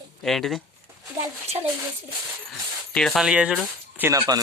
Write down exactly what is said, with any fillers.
ఏంటిది టీడ పనులు చేసుడు చిన్న పనులు